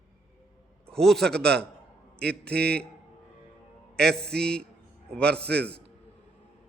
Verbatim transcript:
ਹੋ ਸਕਦਾ ਇੱਥੇ ਐਸ ਸੀ ਵਰਸਸ